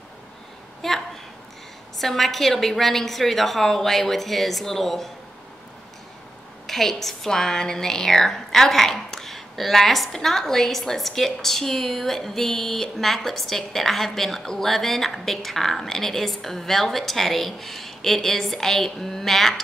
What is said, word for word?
Yep. So my kid will be running through the hallway with his little capes flying in the air. Okay, last but not least, let's get to the MAC lipstick that I have been loving big time, and it is Velvet Teddy. It is a matte